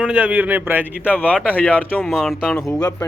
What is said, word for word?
ਹੁਣ ਜਾ ਵੀਰ ਨੇ ਪ੍ਰਾਈਜ਼ ਕੀਤਾ ਬਾਹਠ ਹਜ਼ਾਰ ਚੋਂ ਮਾਨਤਾਨ ਹੋਊਗਾ।